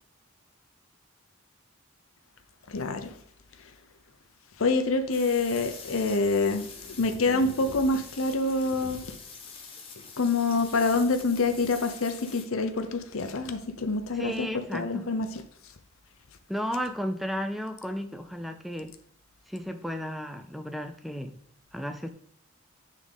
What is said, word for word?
Claro. Oye, creo que eh, me queda un poco más claro como para dónde tendría que ir a pasear si quisiera ir por tus tierras, así que muchas Sí, gracias por toda la exacto. información. No, al contrario, Connie, que ojalá que sí se pueda lograr que hagas